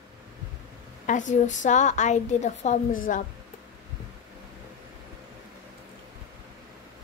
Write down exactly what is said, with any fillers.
As you saw, I did a thumbs up.